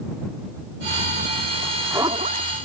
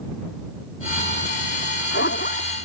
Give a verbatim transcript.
(no speech)